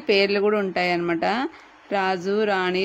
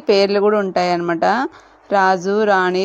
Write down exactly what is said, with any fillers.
పేర్లు కూడా ఉంటాయి అన్నమాట. రాజు, రాణి,